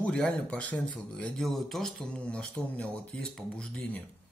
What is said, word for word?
реально по Шенфилду. Я делаю то, что, ну, на что у меня вот есть побуждение.